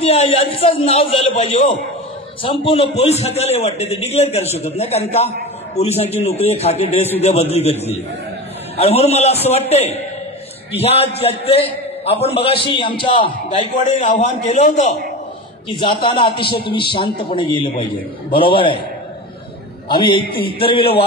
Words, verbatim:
यांचंच नाव झालं पाहिजे हो. संपूर्ण पोलीस खात्याला वाटते ते डिक्लेअर करू शकत नाही, कारण का पोलिसांची नोकरी खाकी ड्रेस उद्या बदली करतील. आणि म्हणून मला असं वाटते की ह्या ज्याचे आपण मगाशी आमच्या गायकवाडीने आव्हान केलं होतं की जाताना अतिशय तुम्ही शांतपणे गेलं पाहिजे. बरोबर आहे. आम्ही इतर वेळेला